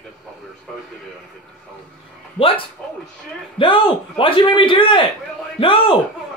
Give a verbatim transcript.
That's what we were supposed to do. What? Holy shit! No! Why'd you make me do that? No!